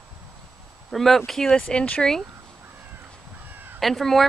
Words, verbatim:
remote keyless entry. And for more